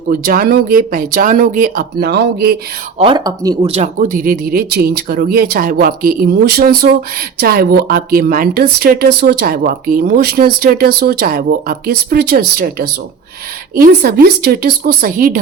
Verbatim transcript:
को जानोगे, पहचानोगे, अपनाओगे और अपनी ऊर्जा को धीरे धीरे चेंज करोगे, चाहे वो आपके इमोशंस हो, चाहे वो आपके मेंटल स्टेटस हो, चाहे वो आपके इमोशनल स्टेटस हो, चाहे वो आपके स्पिरिचुअल स्टेटस हो। इन सभी स्टेटस को सही